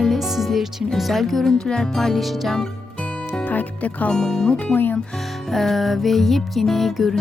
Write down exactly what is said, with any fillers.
Sizler için özel görüntüler paylaşacağım. Takipte kalmayı unutmayın ee, ve yepyeni görüntüler